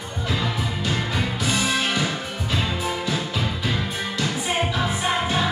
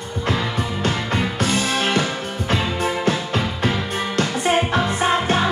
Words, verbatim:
(no speech)